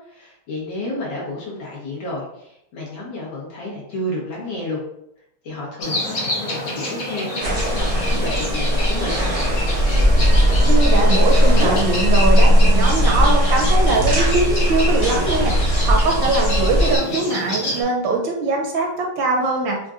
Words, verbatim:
Vậy nếu mà đã bổ sung đại diện rồi, mà nhóm nhỏ vẫn thấy là chưa được lắng nghe luôn, thì họ thường có cách nào chuyển tiếp theo để mà không bị lạc lõng của mình không? Khi đã bổ sung đại diện rồi đó thì nhóm nhỏ cảm thấy là cái ý kiến chưa có được lắng nghe, họ có thể làm gửi cái đơn khiếu nại lên tổ chức giám sát cấp cao hơn nè,